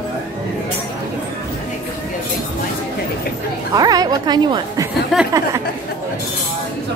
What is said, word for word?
All right, what kind you want?